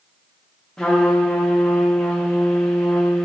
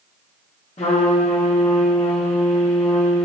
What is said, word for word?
(no speech)